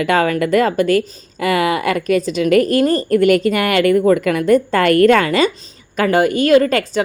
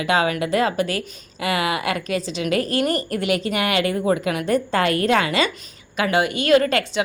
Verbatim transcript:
കേട്ടോ ആവേണ്ടത്. അപ്പോൾ ഇത് ഇറക്കി വെച്ചിട്ടുണ്ട്. ഇനി ഇതിലേക്ക് ഞാൻ ആഡ് ചെയ്ത് കൊടുക്കണത് തൈരാണ്. കണ്ടോ, ഈ ഒരു ടെക്സ്ചർ